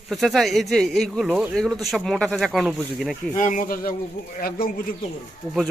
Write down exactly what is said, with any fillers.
তো চাচা এই যে এইগুলো এগুলো তো সব মোটা তাজা করানো উপযোগী নাকি? হ্যাঁ, মোটা তাজা একদম উপযুক্ত উপযুক্ত